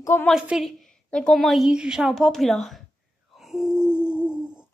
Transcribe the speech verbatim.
got my vid- they got my YouTube channel popular.